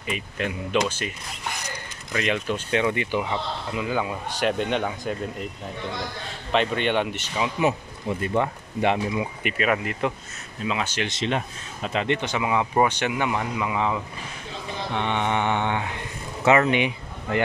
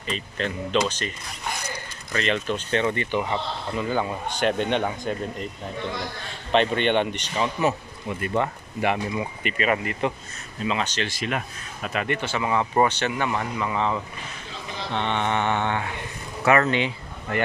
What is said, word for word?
eight, ten, twelve real toast. Pero dito half, ano na lang, seven na lang, seven, eight, nine, ten, five real ang discount mo. O diba? Dami mong katipiran dito. May mga sale sila. At uh, dito sa mga frozen naman, mga uh, karne,